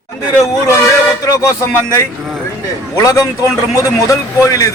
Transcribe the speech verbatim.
ஊர் வந்து உத்தரகோசம் மங்கை உலகம் தோன்றும் போது முதல் கோவில் இது.